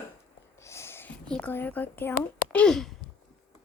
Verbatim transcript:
이거 읽을게요.